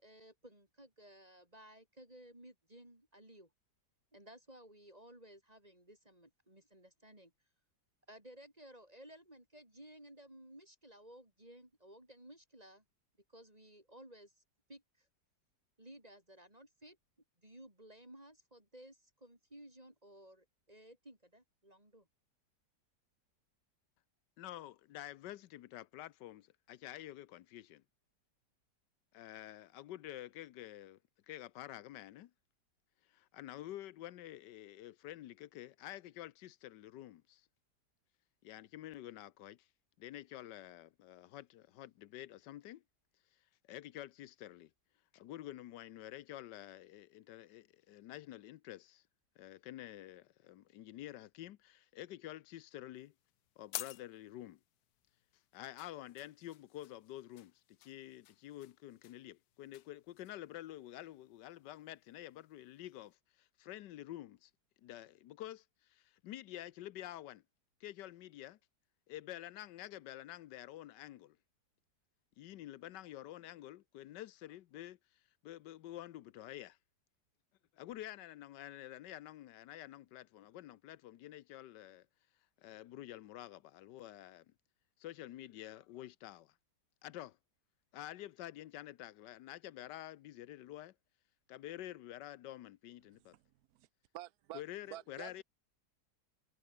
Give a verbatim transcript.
uh, pung kaga bai kaga mit jing aliu, and that's why we always having this um, misunderstanding. Uh, Derekero elel men ke jing and the mishkila wok jing wok deng mishkila because we always pick leaders that are not fit. Do you blame us for this confusion or eh tinkada long do? No, diversity between platforms acha ayo confusion. Uh, a good uh, ke ke ke para man. And I heard one uh, friendly ke I ke call sisterly rooms. Yani kimene go na coach. They ne call uh, uh, hot hot debate or something. I ke call sisterly. A good go no mo inwere call uh, inter, uh, national interest. Uh, kene um, engineer Hakim. I ke call sisterly or brotherly room. I I want then tiok because of those rooms. Tiki tiki won kun kun liep. When when can all bralo we all we all bang met na ya bardo a league of friendly rooms. The because media actually be one. Casual media e bela nang ngaga bela nang their own angle. Yini le banang your own angle when necessary be be be wandu beto ya. Agudu ya na nang na ya nang na ya nang platform. Agudu nang platform di na call Buruj al Muraqaba al huwa social media watchtower. Ato, aliyep sa diyan chane tak la na cha bera busy re loe ka bere bera dormant pinyi tene pa. But but but